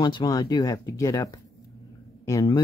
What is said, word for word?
Once in a while I do have to get up and move.